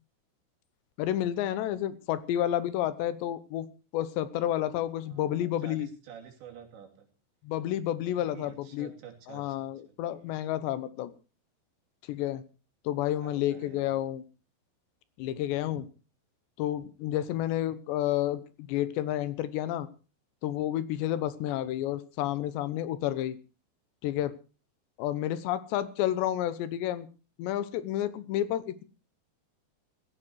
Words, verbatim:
अरे मिलता है ना, जैसे फोर्टी वाला भी तो आता है, तो वो सत्तर वाला था, वो कुछ बबली हाँ बबली, चालीस चालीस वाला तो आता है। बबली बबली वाला था, बबली। अच्छा अच्छा अच्छा अच्छा हाँ, अच्छा। थोड़ा महंगा था मतलब। ठीक है। तो भाई मैं हाँ लेके गया भाई। हूँ, लेके गया हूँ। तो जैसे मैंने गेट के अंदर एंटर किया ना, तो वो भी पीछे से बस में आ गई और सामने सामने उतर गई। ठीक है। और मेरे साथ साथ चल रहा हूँ मैं उसके, ठीक है। मैं उसके, मेरे को मेरे पास इत,